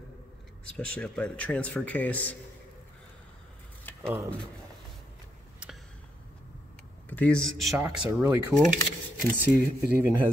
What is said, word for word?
especially up by the transfer case. Um, but these shocks are really cool. You can see it even has